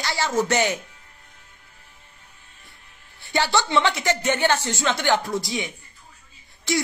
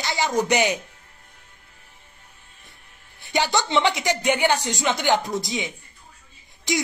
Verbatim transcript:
Aya Robert. Il y a d'autres mamans qui étaient derrière à ce jour en train d'applaudir.